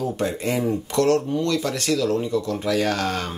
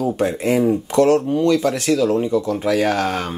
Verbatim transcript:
Super, en color muy parecido, lo único con raya